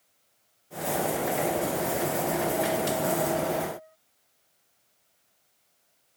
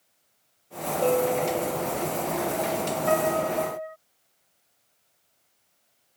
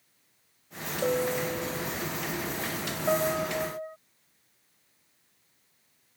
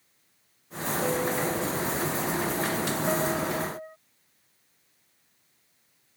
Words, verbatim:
(no speech)